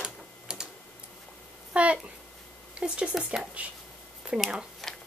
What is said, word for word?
But it's just a sketch for now.